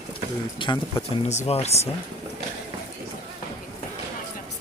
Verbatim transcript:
kendi pateniniz varsa